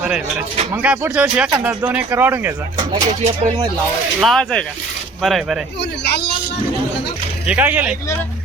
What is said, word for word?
बरं बरं. मग काय पुढच्या वर्षी एखादा दोन एकर वाढून घ्यायचा, लगेच एप्रिल मध्ये लावायचं लावायचं आहे का? बरं आहे बरं आहे. हे काय गेले